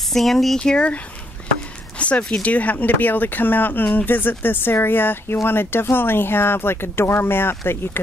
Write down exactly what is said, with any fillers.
sandy here. So if you do happen to be able to come out and visit this area, you want to definitely have like a doormat that you can